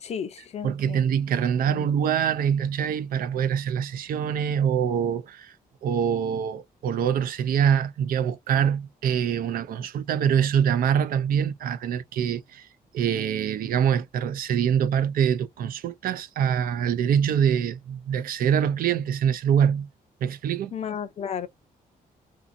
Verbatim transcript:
Sí, sí, sí, porque entiendo. tendréis que arrendar un lugar, eh, ¿cachai? Para poder hacer las sesiones o, o, o lo otro sería ya buscar eh, una consulta, pero eso te amarra también a tener que, eh, digamos, estar cediendo parte de tus consultas a- al derecho de, de acceder a los clientes en ese lugar. ¿Me explico? Ah, claro.